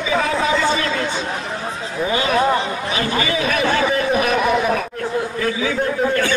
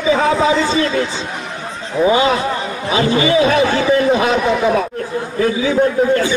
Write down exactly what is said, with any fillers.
habari Siemens. Oh, आणि हे आहे जिथे लोहार का कमा इडली बोलतो